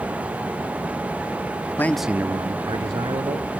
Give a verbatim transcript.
Plants in the room. Is that all about?